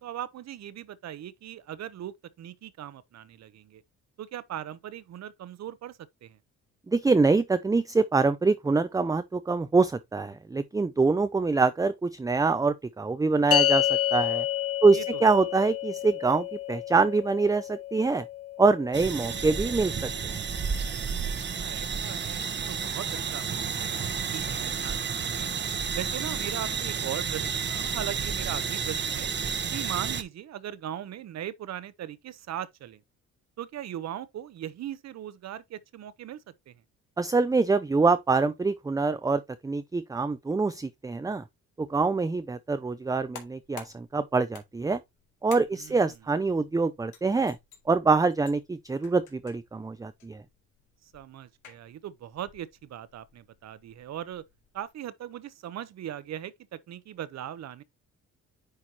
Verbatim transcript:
तो अब आप मुझे ये भी बताइए कि अगर लोग तकनीकी काम अपनाने लगेंगे, तो क्या पारंपरिक हुनर कमज़ोर पड़ सकते हैं? देखिए, नई तकनीक से पारंपरिक हुनर का महत्व कम हो सकता है, लेकिन दोनों को मिलाकर कुछ नया और टिकाऊ भी बनाया जा सकता है। तो ये इससे तो क्या है। होता है कि इससे गांव की पहचान भी बनी रह सकती है और नए मौके भी मिल सकते हैं। अच्छा ऐसा है, ये तो बहुत अच्छा आपने बताया कि पहचान बनी रहे। वैसे ना मेरा आपसे एक और प्रश्न था, हालाँकि ये मेरा आखिरी प्रश्न है कि मान लीजिए अगर गाँव में नए पुराने तरीके साथ चलें, तो क्या युवाओं को यहीं से रोज़गार के अच्छे मौके मिल सकते हैं? असल में जब युवा पारंपरिक हुनर और तकनीकी काम दोनों सीखते हैं ना, तो गांव में ही बेहतर रोजगार मिलने की आशंका बढ़ जाती है और इससे हुँ, स्थानीय उद्योग बढ़ते हैं और बाहर जाने की ज़रूरत भी बड़ी कम हो जाती है। समझ गया। ये तो बहुत ही अच्छी बात आपने बता दी है और काफ़ी हद तक मुझे समझ भी आ गया है कि तकनीकी बदलाव लाने